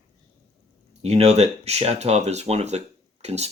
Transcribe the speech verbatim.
You know that Shatov is one of the conspirators